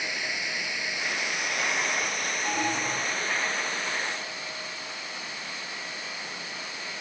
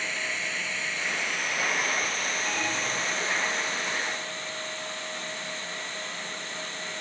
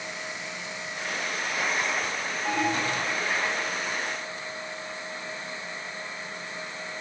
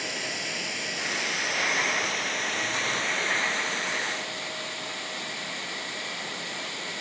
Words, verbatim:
(no speech)